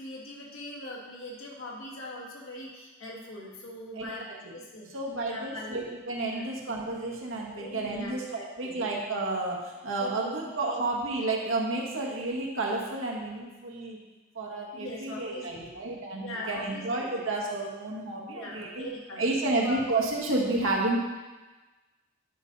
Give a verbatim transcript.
creativity, uh, creative hobbies are also very helpful. So by Exactly. this, So by yeah, this, we, by, we can end this conversation and we can end yeah, this topic like uh, uh, a good co- hobby, like uh, makes a really colorful and meaningful for our yes, everyday life, obviously, right? And we yeah, can enjoy with obviously, us our own hobby, and yeah, really very each and colorful. every person should be having